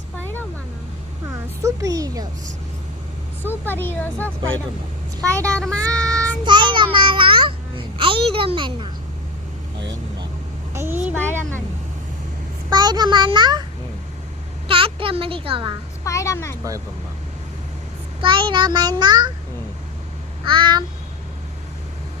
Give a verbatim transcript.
Spider-Man. हाँ, superheroes. Superheroes or Spider-Man? Spider-Man. Spider-Man. Iron Man. Iron Man. Spider-Man. Spider-Man. Captain America. Spider-Man. Spider-Man. Spider-Man. Um.